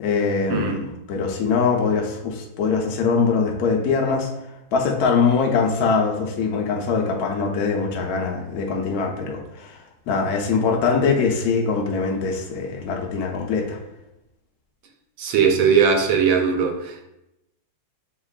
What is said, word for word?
Eh, mm. Pero si no, podrías, podrías hacer hombros después de piernas. Vas a estar muy cansado, eso sí, muy cansado y capaz no te dé muchas ganas de continuar, pero nada, es importante que sí complementes eh, la rutina completa. Sí, ese día sería duro.